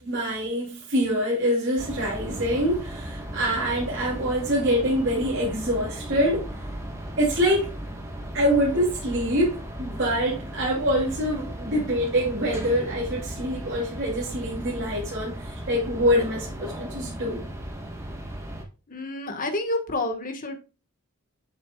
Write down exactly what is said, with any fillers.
My fear is just rising, and I'm also getting very exhausted. It's like I want to sleep, but I'm also debating whether I should sleep or should I just leave the lights on. Like, what am I supposed to just do? Mm, I think you probably should